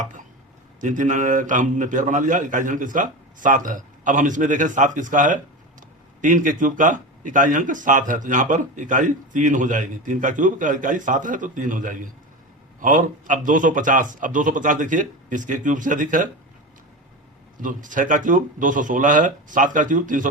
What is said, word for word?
तीन तीन का हमने पेयर बना लिया। इकाई अंक इसका सात है। अब हम इसमें देखें सात किसका है, तीन के क्यूब का इकाई अंक सात है, तो यहाँ पर इकाई तीन हो जाएगी। तीन का क्यूब का इकाई सात है तो तीन हो जाएगी। और अब दो सौ पचास, अब दो सौ पचास देखिए इसके क्यूब से अधिक है। छह का क्यूब दो सौ सोलह है, सात का क्यूब तीन सौ